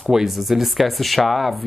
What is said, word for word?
coisas. Ele esquece chave,